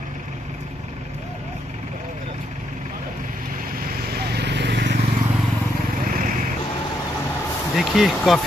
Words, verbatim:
देखिए काफी